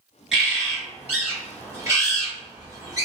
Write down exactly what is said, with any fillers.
(no speech)